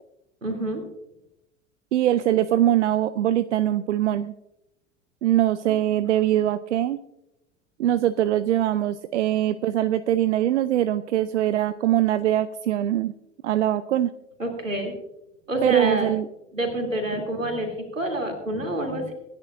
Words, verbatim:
Ujú. y él se le formó una bo- bolita en un pulmón. No sé debido a qué. Nosotros lo llevamos eh, pues al veterinario y nos dijeron que eso era como una reacción a la vacuna, Ok. O pero eso es sea, el, ¿de pronto era como alérgico a la vacuna o algo así?